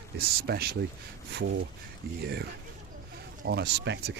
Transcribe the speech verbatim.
especially for you on a spectacle.